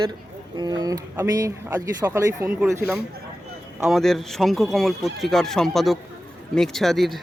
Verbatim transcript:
আমি আজকে সকালেই ফোন করেছিলাম আমাদের শঙ্খকমল পত্রিকার সম্পাদক মেঘছায়াদির